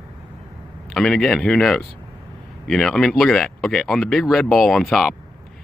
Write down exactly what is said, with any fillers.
I mean, again, who knows? You know, I mean, look at that. Okay, on the big red ball on top,